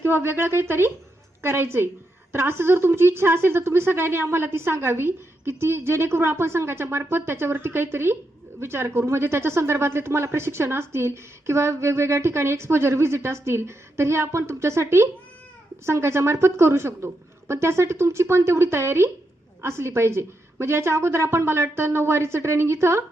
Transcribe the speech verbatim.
किंवा वेगळं काहीतरी करायचंय. तर असं जर तुमची इच्छा असेल तर तुम्ही सगळ्यांनी आम्हाला ती सांगावी की ती जेणेकरून आपण संघाच्या मार्फत त्याच्यावरती काहीतरी विचार करू. म्हणजे त्याच्या संदर्भातले तुम्हाला प्रशिक्षण असतील किंवा वेगवेगळ्या ठिकाणी एक्सपोजर व्हिजिट असतील तर हे आपण तुमच्यासाठी संघाच्या मार्फत करू शकतो. पण त्यासाठी तुमची पण तेवढी तयारी असली पाहिजे. म्हणजे याच्या अगोदर आपण मला वाटतं नऊवारीचं ट्रेनिंग इथं